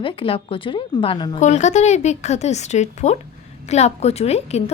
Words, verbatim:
Club kachori বানানো। কলকাতার এই বিখ্যাত স্ট্রিট ফুড ক্লাব কচুরি কিন্তু